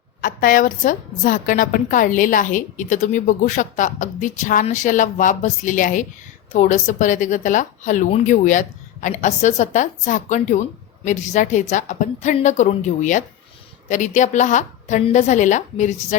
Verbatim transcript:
आता यावरचं झाकण आपण काढलेलं आहे. इथं तुम्ही बघू शकता अगदी छान अशी याला वाफ बसलेली आहे. थोडंसं परत एकदा त्याला हलवून घेऊयात आणि असंच आता झाकण ठेवून मिरचीचा ठेचा आपण थंड करून घेऊयात. तर इथे आपला हा थंड झालेला मिरचीचा